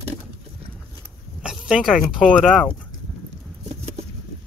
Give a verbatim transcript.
I think I can pull it out.